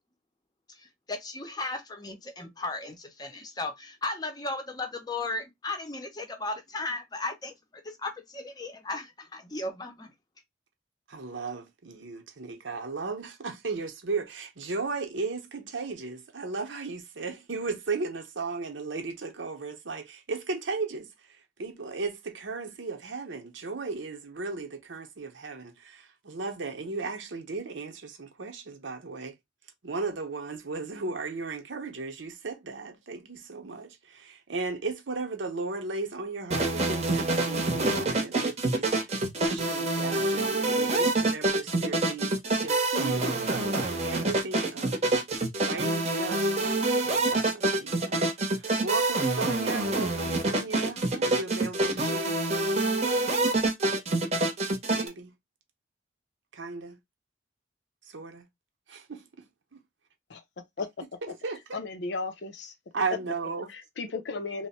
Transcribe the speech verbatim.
that you have for me to impart and to finish. So I love you all with the love of the Lord. I didn't mean to take up all the time, but I thank you for this opportunity, and I, I yield my mic. I love you, Tanika. I love your spirit. Joy is contagious. I love how you said you were singing a song and the lady took over. It's like, it's contagious. People, it's the currency of heaven. Joy is really the currency of heaven. I love that. And you actually did answer some questions, by the way. One of the ones was, who are your encouragers? You said that. Thank you so much. And it's whatever the Lord lays on your heart. Sorta. I'm in the office. I know. People come in